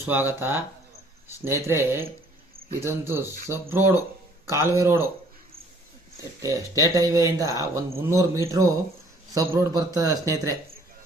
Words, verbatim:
ಸ್ವಾಗತ ಸ್ನೇಹಿತರೆ. ಇದೊಂದು ಸಬ್ ರೋಡ್, ಕಾಲುವೆ ರೋಡು, ಸ್ಟೇಟ್ ಹೈವೇಯಿಂದ ಒಂದು ಮುನ್ನೂರು ಮೀಟ್ರು ಸಬ್ ರೋಡ್ ಬರ್ತದೆ ಸ್ನೇಹಿತರೆ.